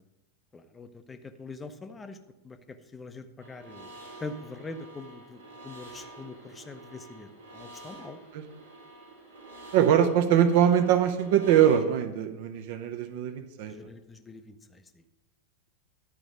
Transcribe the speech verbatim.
Claro, ou então tem que atualizar os salários, porque como é que é possível a gente pagar eh, tanto de renda como, de, como, res- como o que recebe de vencimento? Algo está mal. Pois. Agora supostamente vão aumentar mais cinquenta euros, não é? De- No início de janeiro de dois mil e vinte e seis, não é? Janeiro de dois mil e vinte e seis, sim.